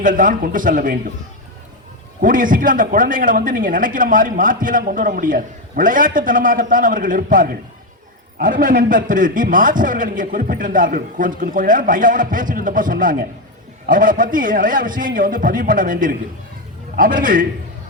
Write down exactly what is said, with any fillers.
தான் கொண்டு செல்ல வேண்டும். கூடிய சீக்கிரம் அந்த குழந்தைகளை வந்து நீங்க நினைக்கிற மாதிரி மாற்றியெல்லாம் கொண்டு வர முடியாது. விளையாட்டுத்தனமாகத்தான் அவர்கள் இருப்பார்கள். அருமை நண்பர் திரு டி மார்க்ஸ் அவர்கள் இங்கே குறிப்பிட்டிருந்தார்கள். கொஞ்ச கொஞ்ச நேரம் ஐயாவோட பேசிட்டு இருந்தப்ப சொன்னாங்க, அவங்களை பத்தி நிறைய விஷயம் இங்க வந்து பதிவு பண்ண வேண்டியிருக்கு. அவர்கள்